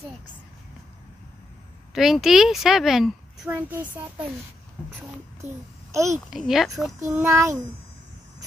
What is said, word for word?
Six. Twenty-seven. Twenty-seven. Twenty-eight. Yep. Twenty-nine.